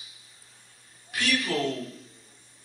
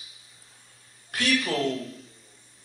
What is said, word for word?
People